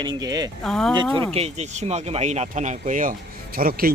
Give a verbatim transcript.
하는 게 아. 이제 저렇게 이제 심하게 많이 나타날 거예요. 저렇게